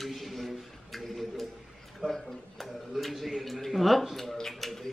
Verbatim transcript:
we should move immediately. But uh, Lindsay and many others are, are